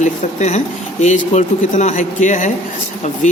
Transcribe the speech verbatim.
लिख सकते हैं ए इक्वल टू कितना है, के है, वी